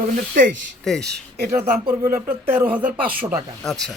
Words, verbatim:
তেইশ তেইশ এটার দাম পড়বে হলো আপনার তেরো হাজার পাঁচশো টাকা। আচ্ছা